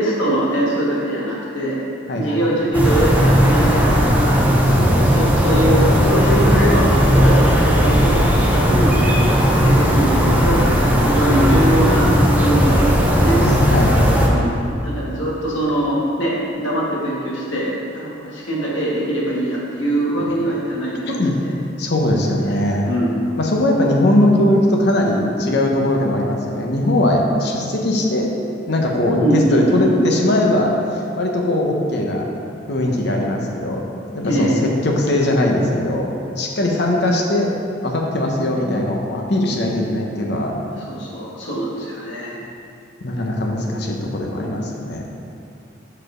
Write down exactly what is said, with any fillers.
テストの点数だけじゃなくて、はい、授業中にどうやってやってるか、そういうプロジェクトがなんかずっとそのね、黙って勉強して試験だけできればいいやっていうわけにはいかないんですね。そうですよね。うん、まあそこはやっぱ日本の教育とかなり違うところでもありますよね。日本はやっぱ出席してなんかこうテストで取れてしまえば割とこう OK な雰囲気がありますけど、やっぱその積極性じゃないですけど、しっかり参加して分かってますよみたいなのをアピールしないといけないっていうのは、そうそうそうなんですよね。なかなか難しいところでもありますよね。